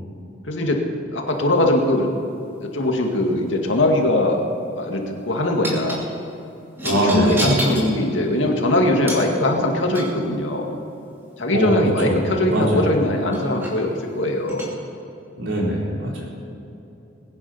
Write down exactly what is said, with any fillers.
그래서 이제 아까 돌아가서 그 여쭤보신 그 이제 전화기가를 듣고 하는 거냐. 아, 네. 이제 왜냐면 전화기 요즘에 마이크가 항상 켜져 있거든요. 자기 전화기 어, 마이크 켜져 있나 맞아요. 꺼져 있나 아는 사람 거의 없을 거예요. 네네. 맞아요.